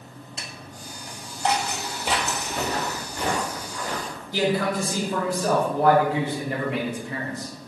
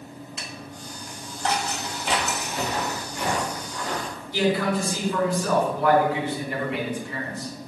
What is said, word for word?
He had come to see for himself why the goose had never made its appearance.